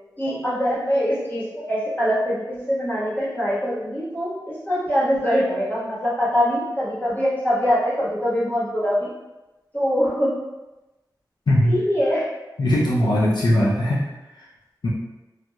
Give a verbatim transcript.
कि अगर मैं इस चीज़ को ऐसे अलग तरीके से बनाने का ट्राई करूँगी तो इसका क्या रिज़ल्ट आएगा? मतलब पता नहीं, कभी-कभी अच्छा भी आता है, कभी-कभी बहुत बुरा भी। तो ठीक ही है। ये तो बहुत अच्छी बात है।